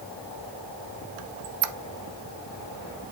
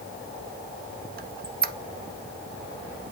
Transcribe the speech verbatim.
(no speech)